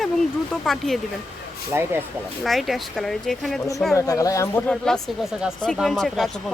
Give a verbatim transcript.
এবং দ্রুত পাঠিয়ে দিবেন। Light ash colour, light ash colour, যে এখানে ধরলে একটা কালার এমবোটার প্লাস সিকোয়েন্সের কাজ করা, দাম মাত্র একশো